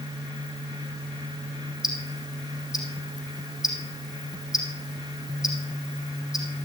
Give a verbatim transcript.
(no speech)